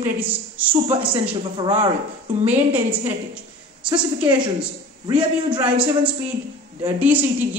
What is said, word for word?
that is super essential for Ferrari to maintain its heritage. Specifications: rear wheel drive, seven speed uh, D C T